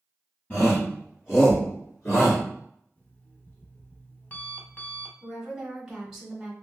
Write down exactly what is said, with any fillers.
Wherever there are gaps in the magnetic